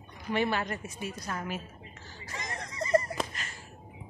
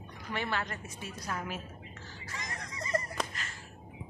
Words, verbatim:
May marites dito sa amin.